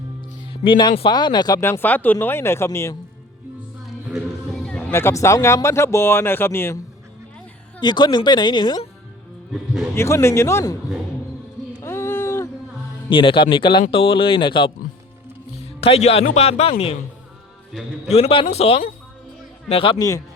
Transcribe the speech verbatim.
มีนางฟ้านะครับนางฟ้าตัวน้อยนะครับนี่นะครับสาวงามบ้านทบอนะครับนี่อีกคนหนึ่งไปไหนนี่ฮึอีกคนหนึ่งอยู่นู่นนี่นะครับนี่กำลังโตเลยนะครับใครอยู่อนุบาลบ้างนี่อยู่อนุบาลทั้งสองนะครับนี่